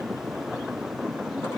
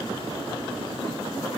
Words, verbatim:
(no speech)